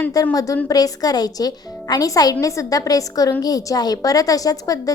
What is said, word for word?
नंतर मधून प्रेस करायचे आणि साइडने सुद्धा प्रेस करून घ्यायचे आहे। परत अशाच पद्धतीने